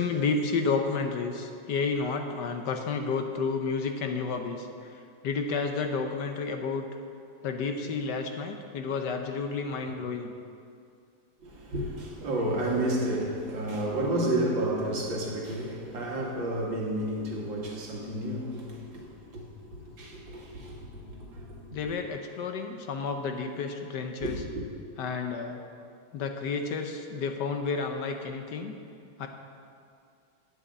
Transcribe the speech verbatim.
Deep sea documentaries, A I in art, and personal growth through music and new hobbies. Did you catch that documentary about the deep sea last night? It was absolutely mind blowing. Oh, I missed it. Uh, what was it about uh, specifically? I have uh, been meaning to watch something new. They were exploring some of the deepest trenches, and uh, the creatures they found were unlike anything